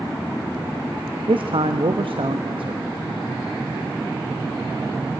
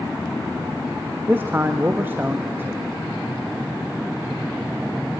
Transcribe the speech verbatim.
This time Wolverstone answered.